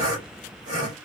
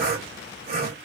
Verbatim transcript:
(no speech)